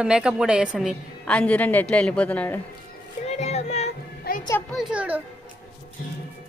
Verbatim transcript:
Makeup కూడా వేసింది. ఆయన చూడండి ఎట్లా వెళ్ళిపోతున్నాడు. చెప్పులు చూడు.